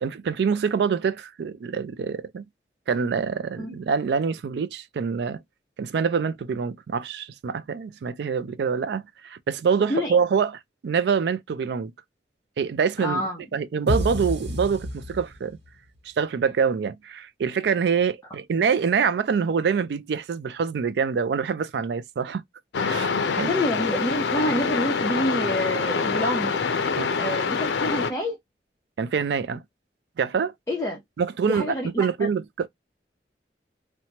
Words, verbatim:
كان في كان في موسيقى برضه تتر ل... ل... كان آه، مم. الأن- الانمي اسمه بليتش، كان آه، كان اسمها نيفر مينت تو بيلونج، ما اعرفش سمعتها سمعتيها قبل كده ولا لا. بس برضه اسمها هو ايه؟ هو نيفر مينت تو بيلونج، ده اسم اه. الموسيقى. هي برضه برضه برضه كانت موسيقى في بتشتغل في الباك جراوند يعني. الفكره ان هي اه. الناي الناي عامه ان هو دايما بيدي احساس بالحزن جامد ده، وانا بحب اسمع الناي الصراحه. بعدين يعني الأغنية اللي اسمها نيفر مينت تو بي بيلونج دي كانت فيها ناي. كان فيها الناي اه، انت عارفها؟ ايه ده؟ ممكن دي تكون حاجة ممكن غريبة. نكون لا بتفكر...